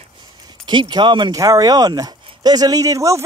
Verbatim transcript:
Keep calm and carry on. There's a leaded Wilfred.